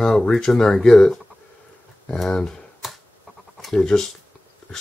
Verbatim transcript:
I'll reach in there and get it, and see, it just